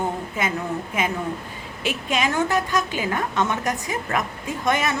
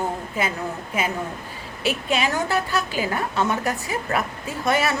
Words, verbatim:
কেন কেন এই কেনটা থাকলে না আমার কাছে প্রাপ্তি হয় আনন্দ।